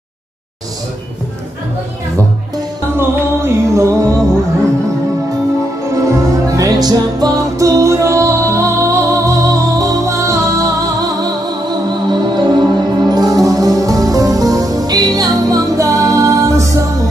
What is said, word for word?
Va. Ia mandar